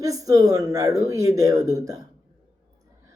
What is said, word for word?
పిలుస్తూ ఉన్నాడు ఈ దేవదూత.